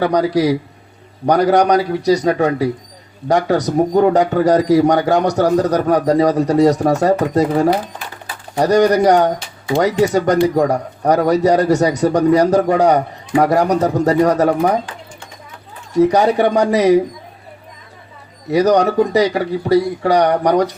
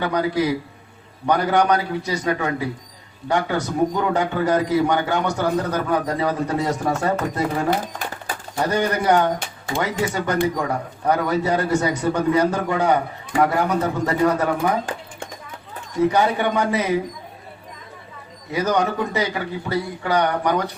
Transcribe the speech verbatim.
మనకి మన గ్రామానికి విచ్చేసినటువంటి డాక్టర్స్ ముగ్గురు డాక్టర్ గారికి మన గ్రామస్తులందరి తరఫున ధన్యవాదాలు తెలియజేస్తున్నాను సార్ ప్రత్యేకమైన. అదేవిధంగా వైద్య సిబ్బందికి కూడా ఆరు వైద్య ఆరోగ్య శాఖ సిబ్బంది మీ అందరూ కూడా మా గ్రామం తరఫున ధన్యవాదాలమ్మా. ఈ కార్యక్రమాన్ని ఏదో అనుకుంటే ఇక్కడికి ఇప్పుడు ఇక్కడ మనం వచ్చి